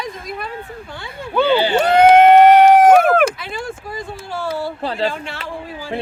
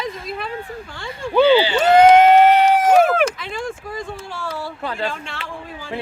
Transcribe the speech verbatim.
Guys, are we having some fun? Woo! Yeah. Woo! I know the score is a little, you know, not what we wanted.